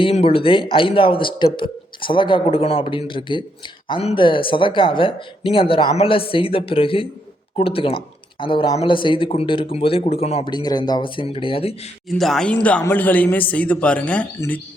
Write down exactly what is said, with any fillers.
செய்யும் பொழுதே ஐந்தாவது ஸ்டெப்பு சதக்கா கொடுக்கணும் அப்படின்ட்டு இருக்கு. அந்த சதக்காவை நீங்கள் அந்த ஒரு அமலை செய்த பிறகு கொடுத்துக்கலாம். அந்த ஒரு அமலை செய்து கொண்டு இருக்கும்போதே கொடுக்கணும் அப்படிங்கிற எந்த அவசியம் கிடையாது. இந்த ஐந்து அமல்களையுமே செய்து பாருங்கள்.